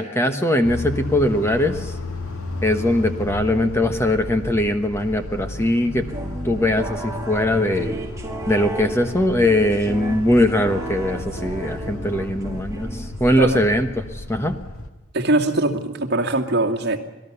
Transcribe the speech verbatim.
¿Acaso en ese tipo de lugares es donde probablemente vas a ver gente leyendo manga, pero así que tú veas así fuera de, de lo que es eso? Eh, muy raro que veas así a gente leyendo mangas. O en los Claro. eventos. Ajá. Es que nosotros, por ejemplo, no sé,